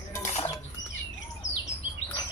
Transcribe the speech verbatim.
(no speech)